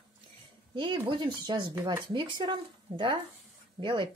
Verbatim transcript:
И будем сейчас взбивать миксером до белой